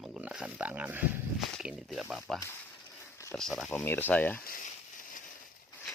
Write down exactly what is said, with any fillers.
menggunakan tangan. Ini tidak apa-apa, terserah pemirsa ya.